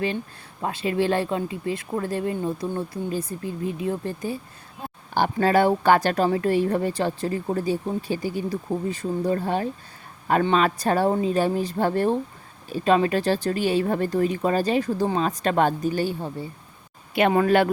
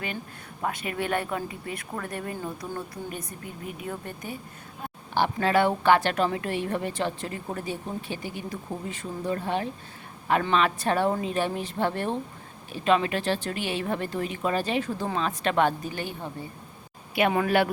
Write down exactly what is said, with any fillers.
পাশের বেল আইকনটি প্রেস করে দেবেন নতুন নতুন রেসিপির ভিডিও পেতে। আপনারাও কাঁচা টমেটো এইভাবে চচ্চড়ি করে দেখুন, খেতে কিন্তু খুবই সুন্দর হয়। আর মাছ ছাড়াও নিরামিষভাবেও টমেটো চচ্চড়ি এইভাবে তৈরি করা যায়, শুধু মাছটা বাদ দিলেই হবে। কেমন লাগলো